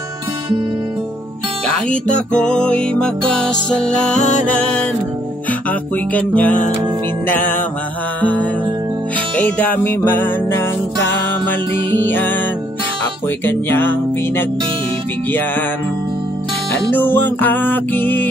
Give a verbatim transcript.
Kahit ako'y makasalanan, ako'y kanyang minamahal. Kay dami man ng kamalian, ako'y kanyang pinagbibigyan. Ano ang aking